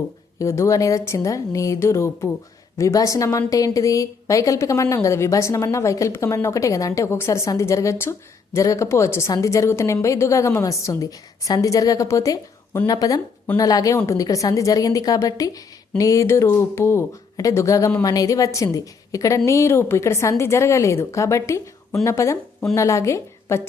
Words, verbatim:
ఇక దు అనేది వచ్చిందా, నీదు రూపు. విభాషణం అంటే ఏంటిది, వైకల్పికం అన్నాం కదా, విభాషణం అన్నా వైకల్పికం అన్నా ఒకటే కదా. అంటే ఒక్కొక్కసారి సంధి జరగచ్చు, జరగకపోవచ్చు. సంధి జరుగుతూనే పోయి దుగాగమం వస్తుంది. సంధి జరగకపోతే ఉన్న పదం ఉన్నలాగే ఉంటుంది. ఇక్కడ సంధి జరిగింది కాబట్టి నీదు రూపు అంటే దుగాగమం అనేది వచ్చింది. ఇక్కడ నీ రూపు, ఇక్కడ సంధి జరగలేదు కాబట్టి ఉన్న పదం ఉన్నలాగే